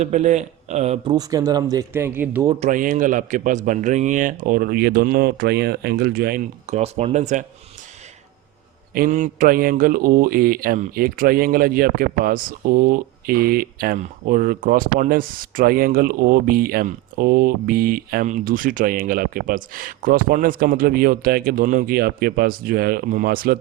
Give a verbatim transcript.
सबसे पहले प्रूफ के अंदर हम देखते हैं कि दो ट्रायंगल आपके पास बन रही हैं और ये दोनों ट्रायंगल जो है इन क्रॉसपोंडेंस है in triangle O A M. एक ट्रायंगल है जी आपके पास ओ ए एम और क्रॉसपोंडेंस triangle O B M O B M दूसरी ट्रायंगल आपके पास। क्रॉसपोंडेंस का मतलब ये होता है कि दोनों की आपके पास जो है मुमासलत